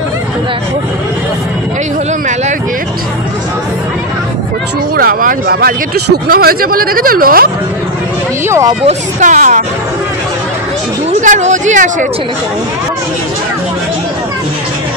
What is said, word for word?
দেখো এই হলো মেলার গেট, প্রচুর আওয়াজ বাবা। আজকে একটু শুকনো হয়েছে বলে দেখেছো লোক কি অবস্থা। দুর্গা রোজই আসে ছেলে করে।